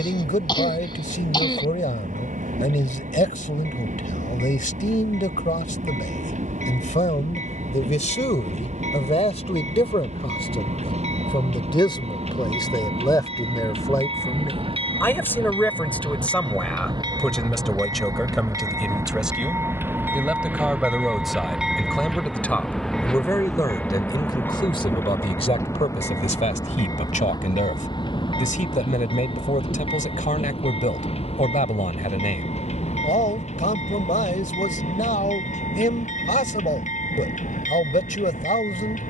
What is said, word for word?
Bidding goodbye to Signor Floriano and his excellent hotel, they steamed across the bay and found the Vesuve a vastly different hostelry from the dismal place they had left in their flight from Newton. I have seen a reference to it somewhere, put in Mister Whitechoker, coming to the idiot's rescue. They left the car by the roadside and clambered at the top, and were very learned and inconclusive about the exact purpose of this vast heap of chalk and earth. This heap that men had made before the temples at Karnak were built, or Babylon had a name. All compromise was now impossible. But I'll bet you a thousand